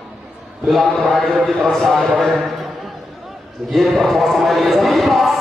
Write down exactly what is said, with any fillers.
फिलहाल तो राइडर की तरफ से आगे बढ़े, गेंद पर थोड़ा समय लिया।